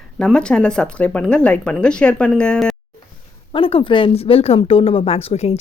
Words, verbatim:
நம்ம channel subscribe பண்ணுங்கள், like பண்ணுங்கள், ஷேர் பண்ணுங்கள். வணக்கம் ஃப்ரெண்ட்ஸ், வெல்கம் டு நம்ம மேக்ஸ் குக்கிங்